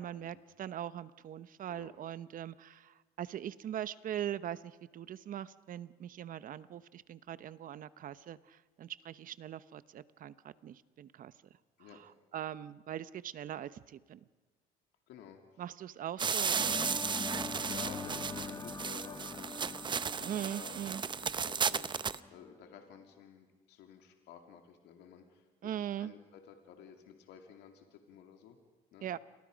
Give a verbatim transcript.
Man merkt's dann auch am Tonfall und, ähm, also, ich zum Beispiel weiß nicht, wie du das machst, wenn mich jemand anruft, ich bin grad irgendwo an der Kasse, dann spreche ich schnell auf WhatsApp, kann grad nicht, bin Kasse. Ja. Ähm, weil das geht schneller als tippen. Genau. Machst du's auch so? Mhm, mhm. Äh, da greift man zum zum Sprachnachrichten, ne, wenn man wirklich Mhm. keine Zeit hat, grade jetzt mit zwei Fingern zu tippen oder so, ne? Ja.